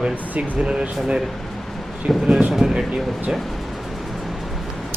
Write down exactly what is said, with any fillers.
six জেনারেশনের six জেনারেশনের এটি হচ্ছে